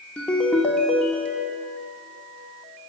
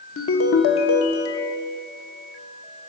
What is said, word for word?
(no speech)